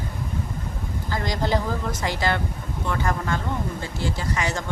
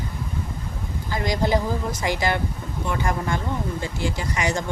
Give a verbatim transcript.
আৰু এইফালে হৈ গ'ল চাৰিটা পৰঠা বনালোঁ, বেটি এতিয়া খাই যাব।